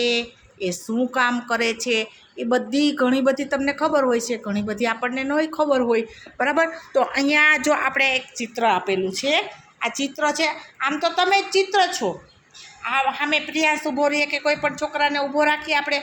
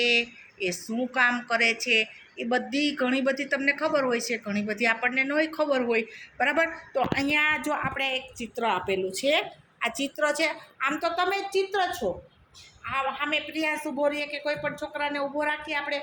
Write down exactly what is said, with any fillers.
એ શું કામ કરે છે એ બધી ઘણી બધી તમને ખબર હોય છે, ઘણી બધી આપણને નહીં ખબર હોય, બરાબર. તો અહીંયા જો આપણે એક ચિત્ર આપેલું છે, આ ચિત્ર છે, આમ તો તમે જ ચિત્ર છો. આ સામે પ્રિયાંશ ઊભો રહીએ કે કોઈ પણ છોકરાને ઊભો રાખીએ આપણે